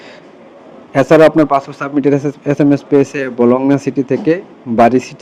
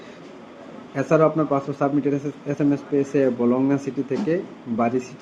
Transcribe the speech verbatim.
এছাড়া আপনার passport সাবমিটের S M S পেয়েছে বলংনা সিটি থেকে, বাড়ি সিটি